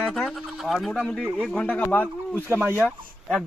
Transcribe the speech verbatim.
था और मोटा मोटी एक घंटा का बाद उसका माइया एक